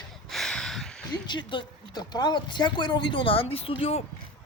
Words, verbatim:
Значи, да, да прават всяко едно видео на Анди Студио,